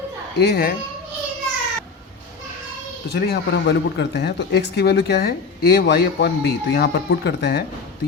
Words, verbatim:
ए है, तो चलिए यहाँ पर हम वैल्यू पुट करते हैं। तो x की वैल्यू क्या है, ए वाई अपॉन बी, तो यहाँ पर पुट करते हैं। तो